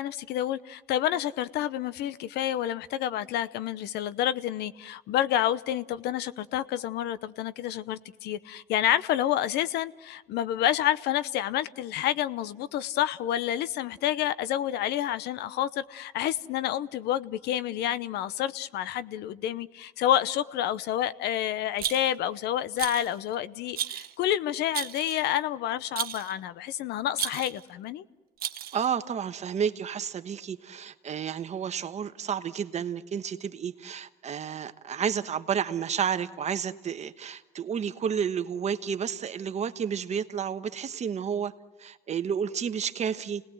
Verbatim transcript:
نفسي كده أقول طيب أنا شكرتها بما فيه الكفاية والّا محتاجة أبعت لها كمان رسالة؟ لدرجة إني بارجع أقول تاني طب ده أنا شكرتها كذا مرّة، طب ده أنا كده شكرت كتير. يعني عارفة اللي هو أساسًا ما بابقاش عارفة نفسي عملت الحاجة المضبوطة الصح والّا لسه محتاجة أزوّد عليها عشان أخاطر أحس إن أنا قُمت بواجبي كامل يعني ما قصّرتش مع الحد اللي قدّامي، سواء شكر أو سواء آآ عتاب أو سواء زعل أو سواء ضيق، كل المشاعر ديّة أنا ما باعرفش أعبّر عنها، باحس إنها ناقصة حاجة، فاهماني؟ آه طبعًا فاهماكِ وحاسة بيكِ، آآ يعني هو شعور صعب جدًا إنِّك أنتِ تبقي آآ عايزة تعبّري عن مشاعرِك وعايزة ت تقولي كل اللي جواكِ، بس اللي جواكِ مش بيطلع وبتحسي إن هو اللي قُلتيه مش كافي،